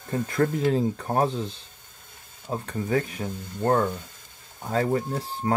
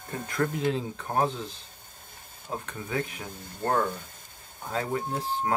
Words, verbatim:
Contributing causes of conviction were eyewitness